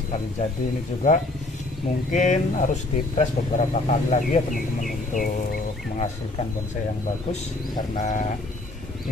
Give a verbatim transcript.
Dan jadi ini juga mungkin harus dites beberapa kali lagi ya teman-teman untuk menghasilkan bonsai yang bagus, karena